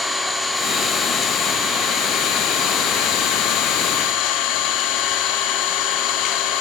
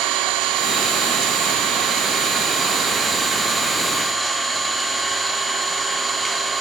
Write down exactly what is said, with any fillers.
(no speech)